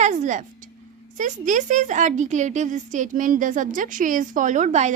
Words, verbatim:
has left. Since this is a declarative statement, the subject she is followed by the